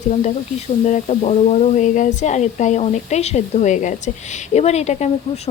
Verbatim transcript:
দেখো কি সুন্দর একটা বড় বড় হয়ে গেছে আর প্রায় অনেকটাই সেদ্ধ হয়ে গেছে। এবার এটাকে আমি খুব